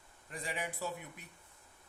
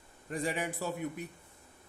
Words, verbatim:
Presidents of U P.